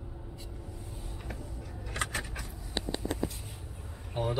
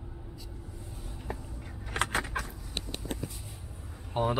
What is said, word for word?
好的。